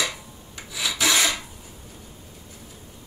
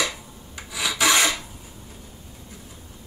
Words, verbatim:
(no speech)